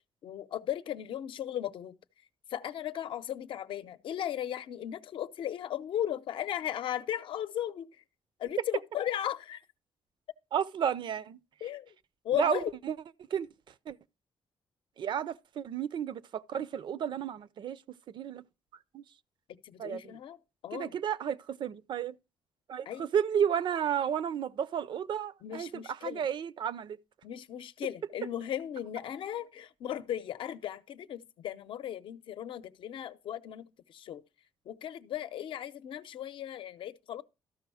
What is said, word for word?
وقدّري كان اليوم شغل مضغوط، فأنا راجعة أعصابي تعبانة، إيه اللي هيريحني؟ إني أدخل أوضتي ألاقيها أمورة، فأنا ه هارتاح أعصابي. قالوا لي: "أنتِ مقتنعة؟" أصلًا يعني. لأ والله وممكن تبقي قاعدة في الmeeting بتفكّري في الأوضة اللي أنا ما عملتهاش والسرير اللي أنا ما عملتهوش، أنتِ بتقولي فيعني فيها كده، آه. كده هيتخصم لي، هي أيوه. هيتخصم لي وأنا وأنا منضّفة الأوضة مش هتبقى حاجة مشكلة. إيه اتعملت. مش مشكلة، المهم إن أنا مرضية، أرجع كده نفس ده أنا مرّة يا بنتي رنا جات لنا في وقت ما أنا كنت في الشغل، وكانت بقى إيه عايزة تنام شوية يعني لقيت خلا